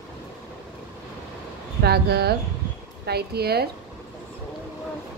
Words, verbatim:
Raghav, right here.